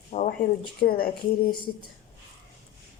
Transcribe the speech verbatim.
waa wax yar oo jikada aad ka helaysid